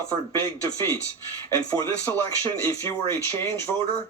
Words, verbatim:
suffered big defeat. And for this election, if you were a change voter,